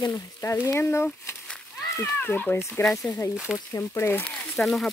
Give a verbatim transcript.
que nos está viendo y que pues gracias ahí por siempre estarnos apoyando.